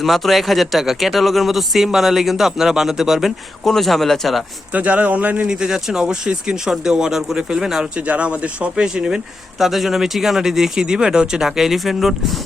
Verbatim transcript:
মাত্র এক হাজার টাকা। ক্যাটালগের মতো সেম বানালে কিন্তু আপনারা বানাতে পারবেন কোনো ঝামেলা ছাড়া। তো যারা অনলাইনে নিতে যাচ্ছেন অবশ্যই স্ক্রিনশট দিয়ে অর্ডার করে ফেলবেন। আর হচ্ছে যারা আমাদের শপে এসে নেবেন তাদের জন্য আমি ঠিকানাটি দেখিয়ে দিব। এটা হচ্ছে ঢাকা এলিফ্যান্ট রোড